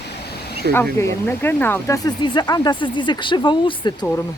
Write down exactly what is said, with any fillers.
Aufgehen, ne? Genau. Das ist diese, ah, das ist diese Krzywousty Turm.